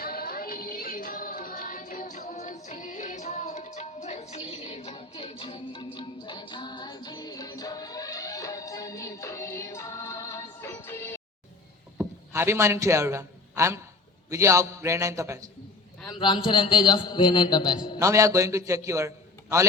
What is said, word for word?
Happy morning to everyone. I am Vijay of grade ninth batch. I am Ramcharan Tej of grade ninth batch. Now we are going to check your knowledge.